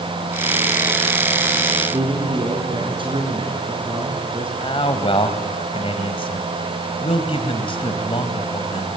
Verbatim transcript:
Ah, well, Canadians, we'll give him the slip longer for now.